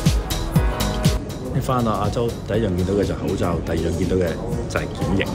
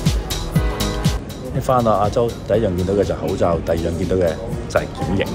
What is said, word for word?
你翻到亞洲第一樣見到嘅就係口罩，第二樣見到嘅就係檢疫。